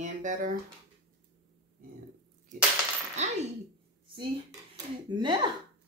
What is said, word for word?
and better. And get, ay, see, no,